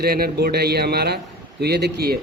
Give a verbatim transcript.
Trainer board है ये हमारा। तो ये देखिए